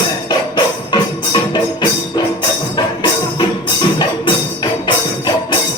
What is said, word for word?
(no speech)